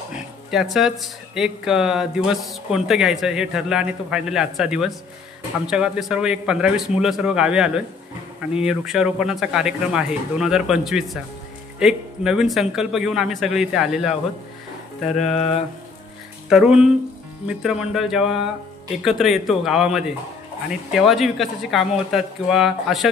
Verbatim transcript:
त्याचंच एक दिवस कोणतं घ्यायचं हे ठरलं आणि तो फायनली आजचा दिवस. आमच्या गावातले सर्व एक पंधरा वीस मुलं सर्व गावी आलो आहे आणि वृक्षारोपणाचा कार्यक्रम आहे दोन हजार पंचवीसचा. एक नवीन संकल्प घेऊन आम्ही सगळे इथे आलेलो आहोत. तर तरुण मित्रमंडळ जेव्हा एकत्र येतो गावामध्ये आणि तेव्हा जी विकासाची कामं होतात किंवा अशा